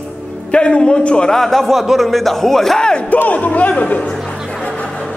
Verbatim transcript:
Quer ir no monte orar, dar voadora no meio da rua? Ei, tudo, não é, meu Deus?